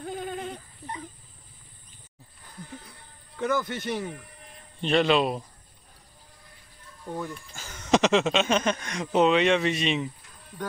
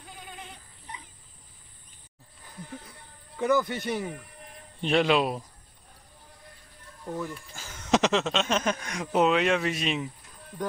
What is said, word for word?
करो फिशिंग। ये लो हो गई फिशिंग।